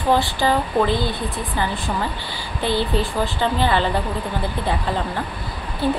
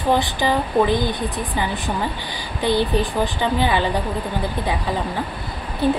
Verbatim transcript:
ওয়াশটা করেই এসেছি স্নানের সময়, তাই এই ফেস ওয়াশটা আমি আর আলাদা করে তোমাদেরকে দেখালাম না। কিন্তু